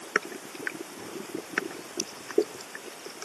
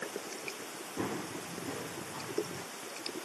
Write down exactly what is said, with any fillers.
(no speech)